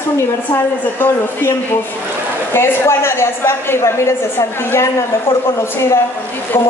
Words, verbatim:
Universales de todos los tiempos, que es Juana de Asbaque y Ramírez de Santillana, mejor conocida como